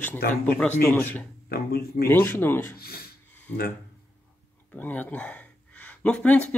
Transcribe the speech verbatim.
Там так по-простому шли. Там будет меньше. Меньше, думаешь? Да. Понятно. Ну, в принципе...